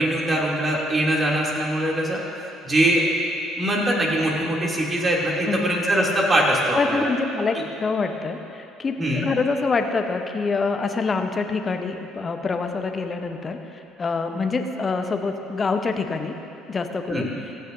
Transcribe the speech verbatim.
Continue त्या रूटला येणं-जाणं असल्यामुळे कसं जे म्हणतात ना, की मोठे-मोठे सिटीज आहेत ना, हं, हं. तिथपर्यंतचा रस्ता पाठ असतो पण आपल्याला. म्हणजे मला एक की प्रश्न वाटतोय, की तुम्हाला खरंच हं. असं वाटतं का, की अ, अशा लांबच्या ठिकाणी अ, प्रवासाला गेल्यानंतर अ, म्हणजेच अ, सपोज गावच्या ठिकाणी जास्त करून हं.